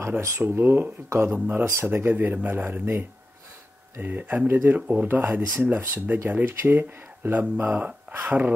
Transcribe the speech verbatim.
Rəsulu qadınlara sədəqə vermələrini əmr edir. Orada hədisin ləfsində gəlir ki, ləmmə